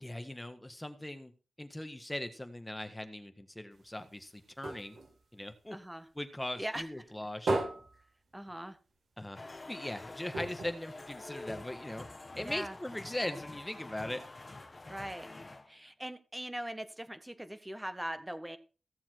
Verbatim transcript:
Yeah, you know, something until you said it, something that I hadn't even considered was obviously turning, you know, Uh-huh. would cause Yeah. fuel slosh. Uh-huh. Uh-huh. But yeah, ju I just had never considered that, but, you know, it makes Yeah. perfect sense when you think about it. Right. And and, you know, and it's different too, 'cause if you have that the way